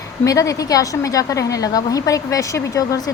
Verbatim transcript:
मेधा तिथि के आश्रम में जाकर रहने लगा। वहीं पर एक वैश्य भी जो घर से